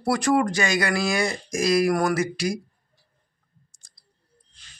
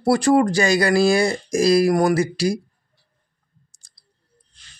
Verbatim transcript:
প্রচুর জায়গা নিয়ে এই মন্দিরটি।